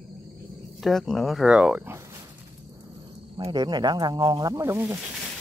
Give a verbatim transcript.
Rớt nữa rồi. Mấy điểm này đáng ra ngon lắm mới đúng chứ.